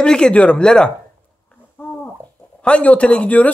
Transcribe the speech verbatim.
Tebrik ediyorum Lera. Hangi otele gidiyoruz?